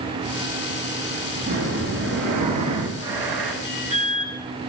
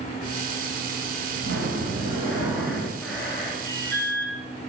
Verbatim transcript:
(no speech)